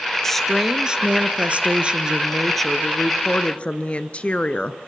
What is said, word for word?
Strange manifestations of nature were reported from the interior,